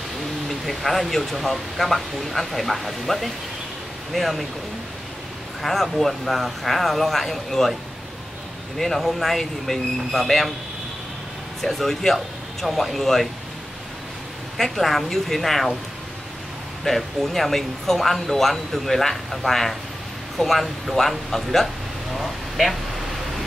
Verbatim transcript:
mình thấy khá là nhiều trường hợp các bạn cún ăn phải bả rú mất đấy, nên là mình cũng khá là buồn và khá là lo ngại cho mọi người. Thế nên là hôm nay thì mình và Bem sẽ giới thiệu cho mọi người cách làm như thế nào để cún nhà mình không ăn đồ ăn từ người lạ và không ăn đồ ăn ở dưới đất. Đó, Bem.